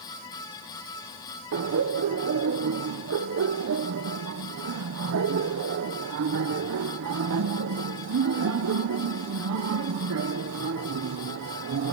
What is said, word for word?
(no speech)